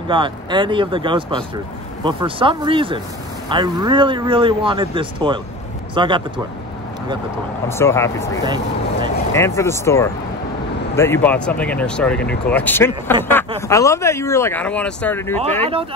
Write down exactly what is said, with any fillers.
got any of the Ghostbusters, but for some reason, I really, really wanted this toilet. So I got the toilet. I got the toilet. I'm so happy for you. Thank you. Thank you. And for the store that you bought something and they're starting a new collection. I love that you were like, I don't want to start a new oh, thing. I don't,